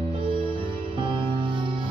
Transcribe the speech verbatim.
(no speech)